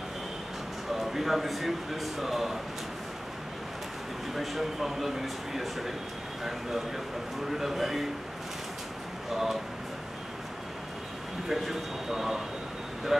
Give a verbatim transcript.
Uh, we have received this uh, intimation from the ministry yesterday, and uh, we have concluded a very uh, effective uh,